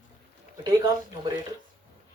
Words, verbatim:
We take on numerator